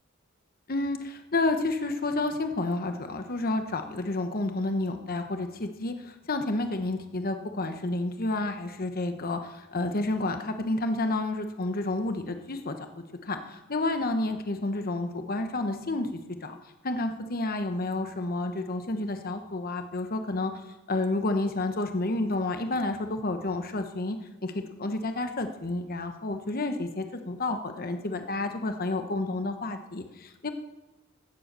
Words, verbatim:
嗯，那其实说交新朋友哈，主要就是要找一个这种共同的纽带或者契机。像前面给您提的，不管是邻居啊，还是这个呃健身馆、咖啡厅，他们相当于是从这种物理的居所角度去看。另外呢，你也可以从这种主观上的兴趣去找，看看附近啊有没有什么这种兴趣的小组啊，比如说可能呃如果你喜欢做什么运动啊，一般来说都会有这种社群，你可以主动去加加社群，然后去认识一些志同道合的人，基本大家就会很有共同的话题。另